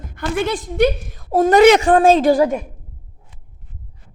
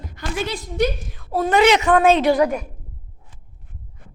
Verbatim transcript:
Hamza gel şimdi onları yakalamaya gidiyoruz hadi.